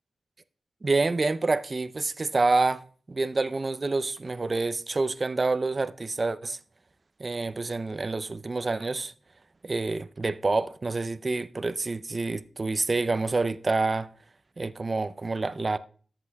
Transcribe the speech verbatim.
Bien, bien, por aquí, pues que estaba viendo algunos de los mejores shows que han dado los artistas eh, pues en, en los últimos años eh, de pop. No sé si, te, por- si, si tuviste, digamos, ahorita eh, como, como la, la